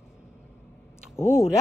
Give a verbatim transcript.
Oh, that